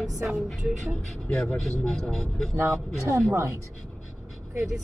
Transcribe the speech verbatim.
So, Trisha? Yeah, but it doesn't matter. Now, turn right. Okay, this